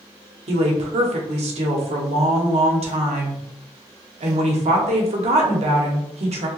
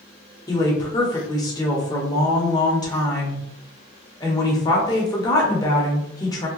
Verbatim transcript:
He lay perfectly still for a long, long time. And when he thought they had forgotten about him, he tried